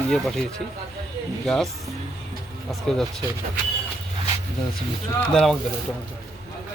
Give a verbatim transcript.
দিয়ে পাঠিয়েছি গাছ আজকে যাচ্ছে। আমাকে দেন